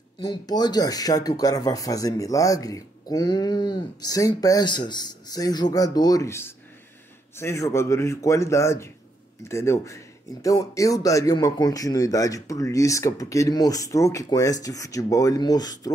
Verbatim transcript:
Não pode achar que o cara vai fazer milagre com cem peças, cem jogadores, cem jogadores de qualidade, entendeu? Então eu daria uma continuidade pro Lisca, porque ele mostrou que conhece de futebol, ele mostrou